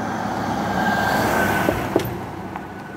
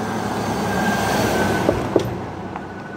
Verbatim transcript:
(no speech)